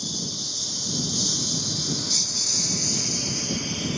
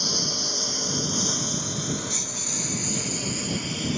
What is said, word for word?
(no speech)